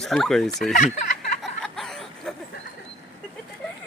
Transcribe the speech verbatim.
Слухається.